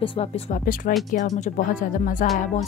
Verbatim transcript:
वापस वापस वापस ट्राई किया और मुझे बहुत ज़्यादा मज़ा आया, बहुत